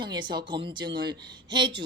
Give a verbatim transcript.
통해서 검증을 해주